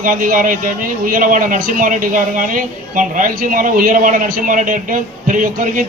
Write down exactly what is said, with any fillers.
గాంధీ గారు అయితే ఉయ్యలవాడ నరసింహారెడ్డి గారు కానీ మన రాయలసీమలో ఉయ్యలవాడ నరసింహారెడ్డి అంటే ప్రతి ఒక్కరికి